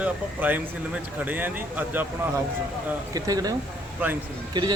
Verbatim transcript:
ਆਪਾਂ ਪ੍ਰਾਈਮ ਸਿਲ ਵਿੱਚ ਖੜੇ ਆਂ ਜੀ। ਅੱਜ ਆਪਣਾ ਹਾਊਸ ਕਿੱਥੇ ਖੜੇ ਹੋ? ਪ੍ਰਾਈਮ ਸਿਲ।